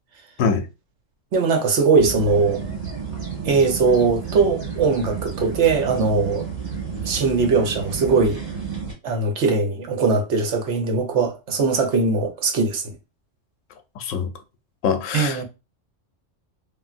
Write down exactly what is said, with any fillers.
はい。でもなんかすごいその映像と音楽とで、あの、心理描写をすごい、あの、綺麗に行っている作品で、僕はその作品も好きですね。あ、そうか。あ、ええ